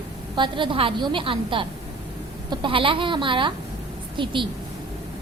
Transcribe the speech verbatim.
पत्रधारियों में अंतर। तो पहला है हमारा स्थिति,